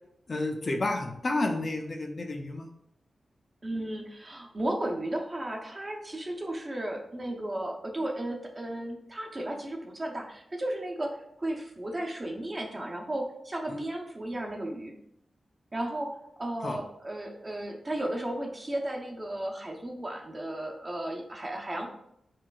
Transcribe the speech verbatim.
呃，嘴巴很大的那个那个那个鱼吗？嗯，魔鬼鱼的话，它其实就是那个呃，对，呃呃，它嘴巴其实不算大，它就是那个会浮在水面上，然后像个嗯，蝙蝠一样那个鱼。然后呃啊，呃呃，它有的时候会贴在那个海族馆的呃海海洋